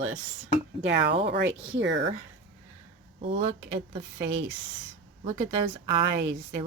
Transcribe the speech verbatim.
This gal right here, look at the face. Look at those eyes. They